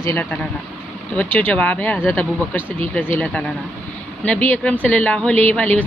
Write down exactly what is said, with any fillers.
रज़ियल्लाहु तआला अन्हु। तो बच्चों जवाब है हज़रत अबू बकर सिद्दीक़ रज़ियल्लाहु तआला अन्हु। नबी अकरम सल्लल्लाहु अलैहि वसल्लम